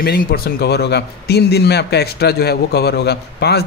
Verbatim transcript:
Remaining portion cover होगा। तीन दिन में आपका एक्स्ट्रा जो है वो कवर होगा। पाँच